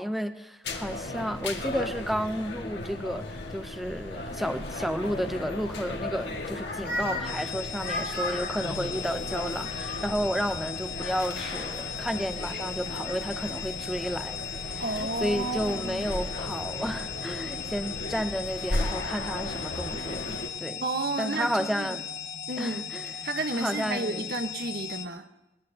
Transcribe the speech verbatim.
因为好像我记得是刚入这个就是小小路的这个路口有那个就是警告牌，说上面说有可能会遇到郊狼，然后让我们就不要是看见马上就跑，因为他可能会追来，哦、所以就没有跑，先站在那边，然后看他是什么动作。对，哦、但他好像，嗯，他跟你们是还有一段距离的吗？